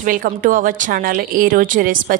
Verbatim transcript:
Welcome to our channel. ఈ రోజు recipe